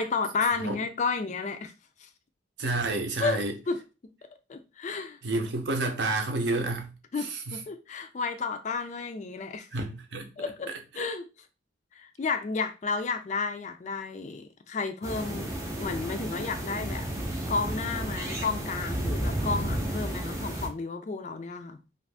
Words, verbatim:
ต่อต้านอย่างเงี้ยก็อย่างเงี้ยแหละใช่ใช่ทีมซุปเปอร์สตาร์เขาเยอะอ่ะวัยต่อต้านก็อย่างนี้แหละอยากอยากแล้วอยากได้อยากได้ใครเพิ่มเหมือนไม่ถึงว่าอยากได้แบบกองหน้าไหมกองกลางหรือแบบกองหลังเพิ่มไหมคะของของลิเวอร์พูลเราเนี่ยค่ะ